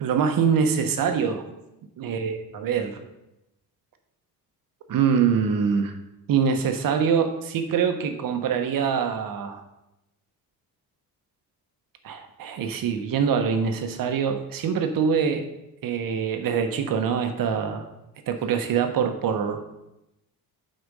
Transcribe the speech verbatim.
Lo más innecesario. Eh, a ver. Mm, innecesario. Sí creo que compraría. Y sí, yendo a lo innecesario, siempre tuve eh, desde chico, ¿no? Esta, esta curiosidad por, por,